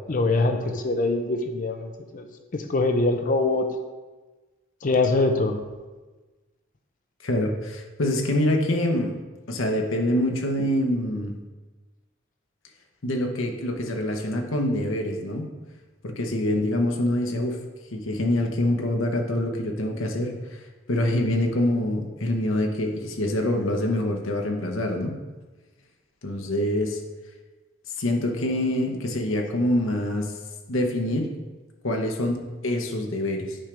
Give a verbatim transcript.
Lo voy a dejar tercera y definitivamente. Entonces, escogería el robot que hace de todo. Claro, pues es que mira que, mm, o sea, depende mucho de, mm, de lo que, lo que se relaciona con deberes, ¿no? Porque si bien, digamos, uno dice, uff, qué, qué genial que un robot haga todo lo que yo tengo que hacer, pero ahí viene como el miedo de que "¿Y si ese robot lo hace mejor, te va a reemplazar, ¿no? Entonces, siento que, que sería como más definir cuáles son esos deberes.